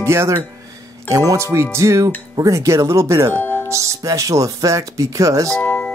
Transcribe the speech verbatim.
together, and once we do, we're going to get a little bit of special effect because